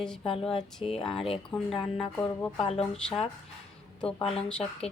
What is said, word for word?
বেশ ভালো আছি। আর এখন রান্না করব পালং শাক। তো পালং শাককে